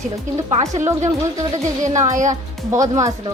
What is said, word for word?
ছিল, কিন্তু পাশের লোকজন বুঝতে পেরেছে যে না এরা বদমাশ লোক।